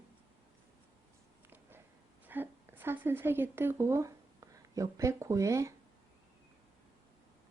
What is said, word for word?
사, 사슬 세 개 뜨고 옆에 코에